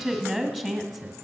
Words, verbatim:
took no chances.